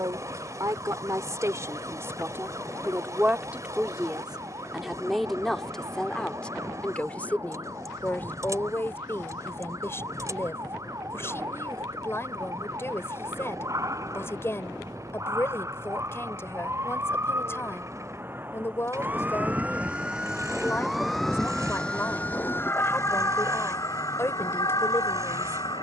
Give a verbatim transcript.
I got my station from a spotter who had worked it for years and had made enough to sell out and go to Sydney, where it had always been his ambition to live. For she knew that the blind one would do as he said. But again, a brilliant thought came to her once upon a time, when the world was very new. The blind woman was not quite blind, but had one good eye, opened into the living rooms.